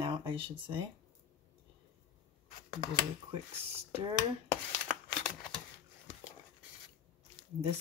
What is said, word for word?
out, I should say. Give it a quick stir. This